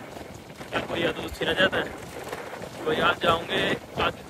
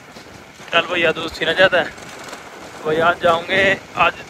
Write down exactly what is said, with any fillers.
कल भैया दूज थी ना जाता है, वही आज जाऊँगे। आज